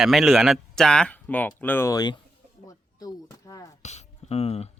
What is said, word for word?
แต่ไม่เหลือนะจ๊ะบอกเลยบดตูดค่ะอืม